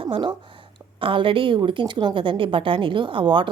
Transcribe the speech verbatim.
మనం ఆల్రెడీ ఉడికించుకున్నాం కదండి బఠానీలు, ఆ వాటర్